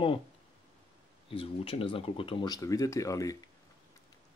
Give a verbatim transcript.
izvuče, ne znam koliko to možete vidjeti, ali